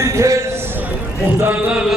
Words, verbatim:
Muhtarlar